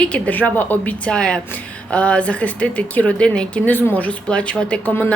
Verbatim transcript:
Держава обіцяє захистити ті родини, які не зможуть сплачувати комунальні